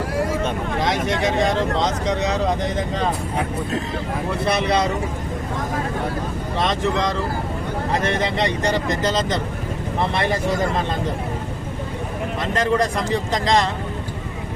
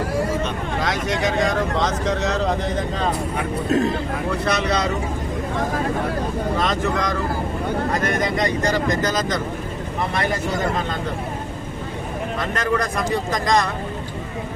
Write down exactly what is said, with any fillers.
రాజశేఖర్ గారు, భాస్కర్ గారు, అదేవిధంగా మోషాల్ గారు, రాజు గారు, అదేవిధంగా ఇతర పెద్దలందరూ, మా మహిళా సోదరులందరూ అందరూ కూడా సంయుక్తంగా